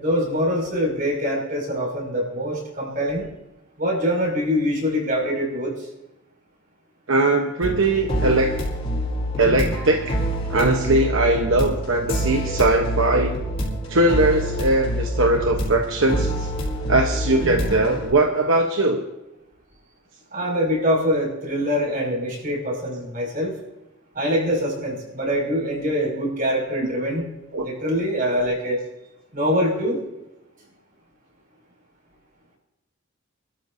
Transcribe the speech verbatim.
Those morals, uh, grey characters are often the most compelling. What genre do you usually gravitate towards? Uh, pretty elect- eclectic. Honestly, I love fantasy, sci-fi, thrillers, and historical fictions. As you can tell, what about you? I'm a bit of a thriller and a mystery person myself. I like the suspense, but I do enjoy a good character driven, literally, uh, like a novel too.